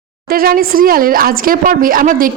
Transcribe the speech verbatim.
রানী সিরিয়ালের আজকের পর্বে আমরা